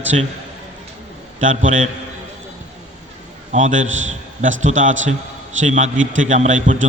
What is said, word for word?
যাচ্ছে, তারপরে আমাদের ব্যস্ততা আছে, সেই মাগরিব থেকে আমরা এই পর্যন্ত